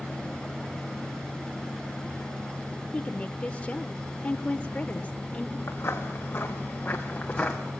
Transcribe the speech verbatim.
He could make fish jelly and quince fritters and eat.